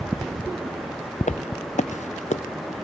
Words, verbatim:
(no speech)